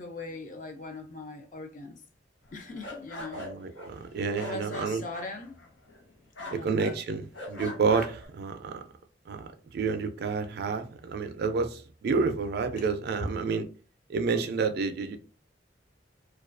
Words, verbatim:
away like one of my organs. you know, Oh my God. Yeah, it yeah, you was know, so I don't, sudden. the Um, connection you both, uh, uh, you and your cat had. I mean, that was beautiful, right? Because um, I mean, you mentioned that you, you